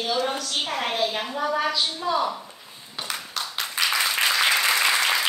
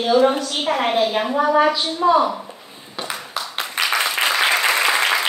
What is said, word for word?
刘荣熙带来的《洋娃娃之梦》。